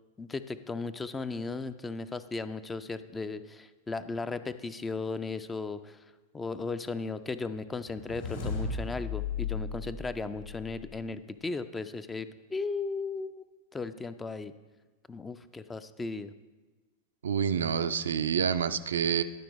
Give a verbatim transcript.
detecto muchos sonidos, entonces me fastidia mucho cier- de la, las repeticiones o, o, o el sonido que yo me concentre de pronto mucho en algo y yo me concentraría mucho en el, en el pitido, pues ese pi todo el tiempo ahí, como uff, qué fastidio. Uy, no, sí, además que